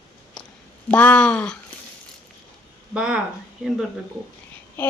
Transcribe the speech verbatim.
ಬಾ ಬಾ ಏನು ಬರಬೇಕು